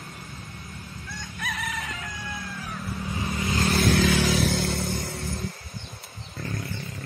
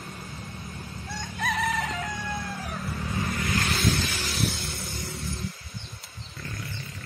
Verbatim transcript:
(no speech)